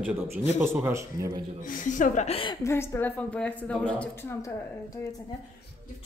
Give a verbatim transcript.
Będzie dobrze. Nie posłuchasz, nie będzie dobrze. Dobra, weź telefon, bo ja chcę dołożyć dziewczynom to, to jedzenie.